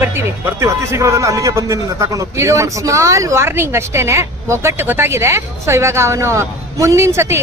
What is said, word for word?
ಬರ್ತೀವಿ ಬರ್ತೀವಿ ಅತಿ ಶೀಘ್ರದಲ್ಲಿ ಅಲ್ಲಿಗೆ ಬಂದು ತಗೊಂಡು ಹೋಗ್ತೀವಿ. ಇದು ಒಂದು ಸ್ಮಾಲ್ ವಾರ್ನಿಂಗ್ ಅಷ್ಟೇನೆ, ಒಗ್ಗಟ್ಟು ಗೊತ್ತಾಗಿದೆ. ಸೊ ಇವಾಗ ಅವನು ಮುಂದಿನ ಸತಿ